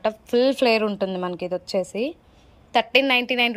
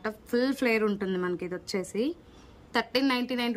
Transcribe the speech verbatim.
Full flare ఉంటుంది మనకి. ఇది వచ్చేసి థర్టీన్ నైంటీ నైన్